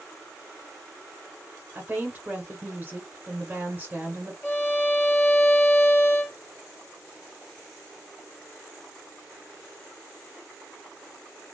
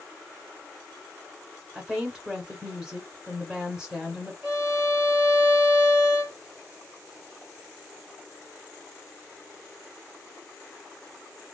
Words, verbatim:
A faint breath of music from the bandstand and the